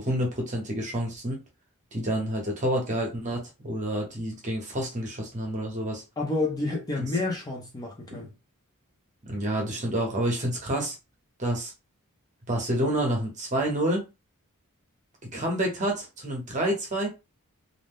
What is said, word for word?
hundertprozentige Chancen, die dann halt der Torwart gehalten hat oder die gegen Pfosten geschossen haben oder sowas. Aber die hätten ja das, mehr Chancen machen können. Ja, das stimmt auch. Aber ich finde es krass, dass Barcelona nach einem zwei null gecomebackt hat zu einem drei zwei